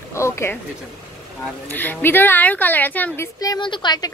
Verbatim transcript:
ওকে ভিতরে আরো কালার আছে, আমি ডিসপ্লের মধ্যে কয়েকটা